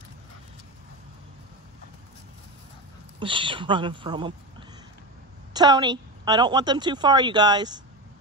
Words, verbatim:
She's running from them. Tony, I don't want them too far, you guys.